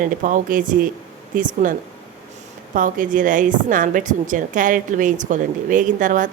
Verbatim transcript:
అండి పావు కేజీ తీసుకున్నాను. పావు కేజీ రైస్ నానబెట్టి ఉంచాను. క్యారెట్లు వేయించుకోవాలండి. వేగిన తర్వాత